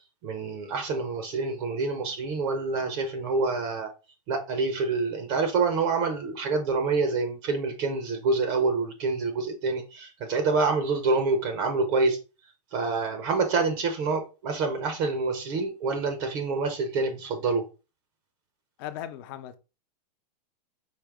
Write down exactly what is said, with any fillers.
من احسن الممثلين الكوميديين المصريين، ولا شايف ان هو لا ليه في ال... انت عارف طبعا ان هو عمل حاجات دراميه زي فيلم الكنز الجزء الاول والكنز الجزء الثاني، كان ساعتها بقى عامل دور درامي وكان عامله كويس. فمحمد سعد انت شايف ان هو مثلا من احسن الممثلين، ولا انت في ممثل تاني بتفضله؟ انا بحب محمد